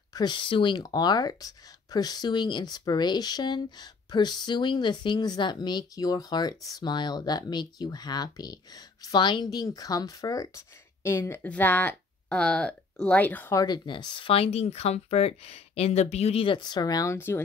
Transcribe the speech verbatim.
pursuing art, pursuing inspiration, pursuing the things that make your heart smile, that make you happy, finding comfort in that uh, lightheartedness, finding comfort in the beauty that surrounds you,